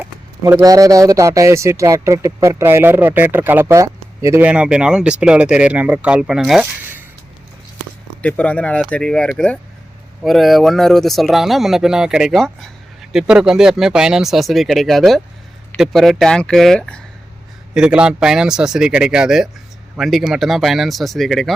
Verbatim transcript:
உங்களுக்கு வேறு ஏதாவது Tata AC, tractor, tipper, trailer, rotator, கலப்பை எது வேணும் அப்படின்னாலும் டிஸ்பிளேவில் தெரியிற நம்பருக்கு கால் பண்ணுங்கள். டிப்பர் வந்து நல்லா தெளிவாக இருக்குது. ஒரு ஒன்று அறுபது சொல்கிறாங்கன்னா முன்ன பின்ன கிடைக்கும். டிப்பருக்கு வந்து எப்பவுமே ஃபைனான்ஸ் வசதி கிடைக்காது. டிப்பரு, டேங்க்கு இதுக்கெல்லாம் ஃபைனான்ஸ் வசதி கிடைக்காது. வண்டிக்கு மட்டும்தான் ஃபைனான்ஸ் வசதி கிடைக்கும்.